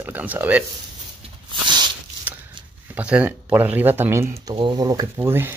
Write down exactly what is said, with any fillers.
Alcanza a ver. Pasé por arriba también todo lo que pude.